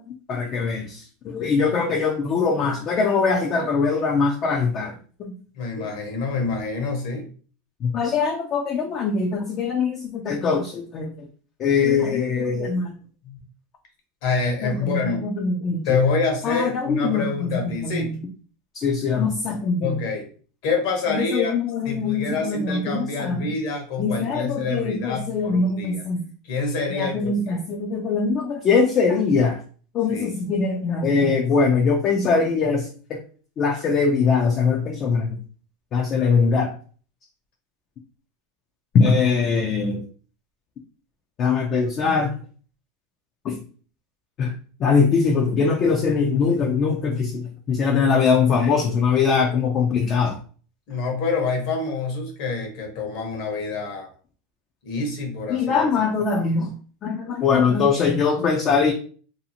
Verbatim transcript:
Para que veas. Y yo creo que yo duro más. No es que no lo voy a agitar, pero voy a durar más para agitar. Me imagino, me imagino, sí. Vale algo porque yo mande, entonces que no necesito. Entonces, eh, eh, eh, bueno, te voy a hacer una pregunta a ti, ¿sí? Sí, sí. Ok. ¿Qué pasaría si pudieras intercambiar vida con cualquier celebridad por un día? ¿Quién sería? ¿Quién sería? Sí. Eh, bueno, yo pensaría la celebridad, o sea, no el personaje, la celebridad. Eh, déjame pensar. Está difícil porque yo no quiero ser ni nunca, nunca quisiera, quisiera tener la vida de un famoso, es una vida como complicada. No, pero hay famosos que, que toman una vida easy, por así decirlo. Bueno, entonces yo pensaría